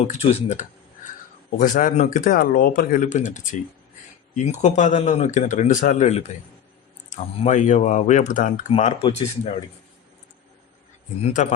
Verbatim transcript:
నొక్కి చూసిందట. ఒకసారి నొక్కితే ఆ లోపలికి వెళ్ళిపోయిందట చెయ్యి. ఇంకో పాదంలో నొక్కిందట, రెండు సార్లు వెళ్ళిపోయాయి. అమ్మయ్య బాబోయ్, అప్పుడు దానికి మార్పు వచ్చేసింది ఆవిడికి. ఇంత